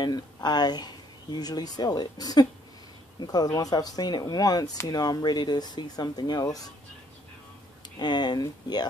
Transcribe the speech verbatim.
and I usually sell it. Because once I've seen it once, you know, I'm ready to see something else. And yeah,